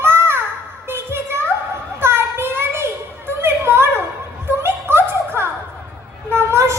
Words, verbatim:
মা দেখে যাও, কাঠবিড়ালি তুমি মরো, তুমি কচু খাও। নমস্কার।